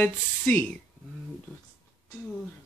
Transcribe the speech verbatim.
Let's see.